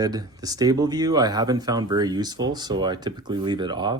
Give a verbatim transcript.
The stable view I haven't found very useful, so I typically leave it off.